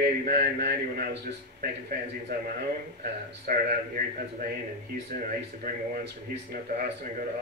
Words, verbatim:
eighty-nine, ninety, when I was just making fanzines on my own. Uh, started out in Erie, Pennsylvania, and Houston. I used to bring the ones from Houston up to Austin and go to